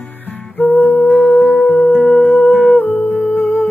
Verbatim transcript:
Ooh.